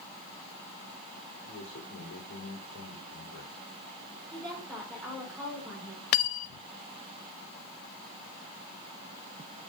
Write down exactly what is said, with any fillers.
Die weggaat bij alle kolenbanen.